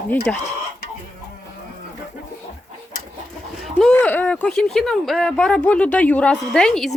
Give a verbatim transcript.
Їдять. Ну, кохінхінам бараболю даю раз в день.